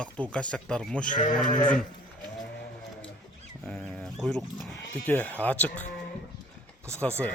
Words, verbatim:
Ақту кастактар мощный, мойны uzun. Kuyruk tike, açık. Kıskası